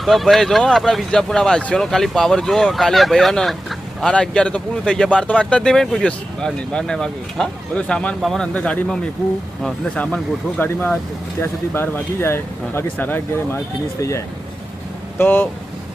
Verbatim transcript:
તો ભાઈ જો આપણા વિજાપુરના વાસીઓનો ખાલી પાવર જો કાલે ભાઈ ને આરા અગિયાર તો પૂરું થઈ ગયા. બાર તો વાગતા જ નહીં ભાઈ કોઈ દિવસ. બાર નહીં બાર નહીં વાગ્યું. હા બધું સામાન બામાન અંદર ગાડીમાં મેકવું અને સામાન ગોઠવું ગાડીમાં ત્યાં સુધી બાર વાગી જાય. બાકી સાડા અગિયારે માલ ફિનિશ થઈ જાય. તો